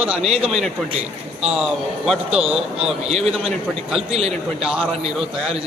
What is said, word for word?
అనేకమైనటువంటి వాటితో ఏ విధమైనటువంటి కల్తీ లేనటువంటి ఆహారాన్ని ఈరోజు తయారు